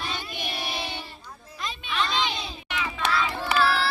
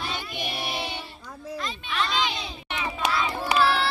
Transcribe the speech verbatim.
Amin. Amin. Amin.